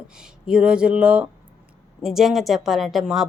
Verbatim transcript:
ఈ రోజుల్లో నిజంగా చెప్పాలంటే మా